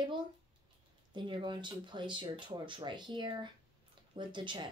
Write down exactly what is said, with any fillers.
table. Then you're going to place your torch right here with the chest.